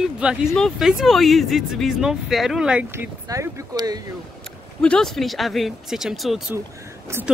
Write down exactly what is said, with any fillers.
Black, it's not fair. See what you use it to be, it's not fair. I don't like it. Now you be calling you. We just finished having C H M two oh two.